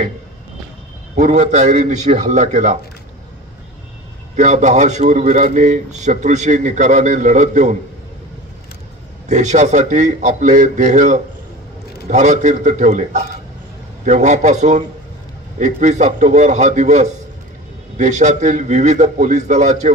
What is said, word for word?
पूर्वतयारीनिशी हल्ला केला। त्या दहा शूरवीरांनी शत्रूशी निकराने लढत देऊन देशासाठी आपले देह धारातीर्थ ठेवले। तेव्हापासून एकवीस ऑक्टोबर हा दिवस देशातील विविध पोलीस दलाचे